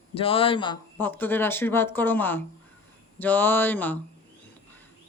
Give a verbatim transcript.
জয় মা, ভক্তদের আশীর্বাদ করো মা। জয় মা।